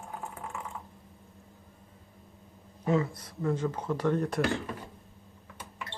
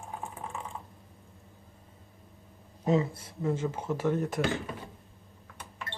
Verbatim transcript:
Evet, bence bu kadar yeter.